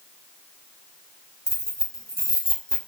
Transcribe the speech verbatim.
(no speech)